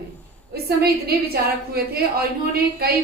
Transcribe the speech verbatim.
इस समय इतने विचारक हुए थे और इन्होंने कई